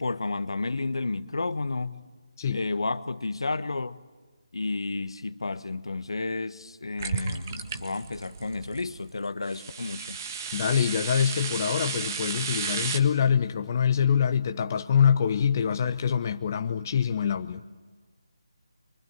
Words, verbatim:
Porfa, mándame el link del micrófono, eh, Sí, voy a cotizarlo y sí, parce, entonces eh, voy a empezar con eso. Listo, te lo agradezco mucho. dale, y ya sabes que por ahora pues puedes utilizar el celular, el micrófono del celular y te tapas con una cobijita y vas a ver que eso mejora muchísimo el audio.